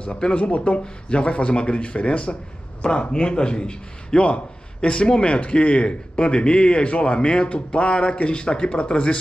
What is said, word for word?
Apenas um botão já vai fazer uma grande diferença para muita gente. E ó, esse momento que pandemia, isolamento, para que a gente está aqui para trazer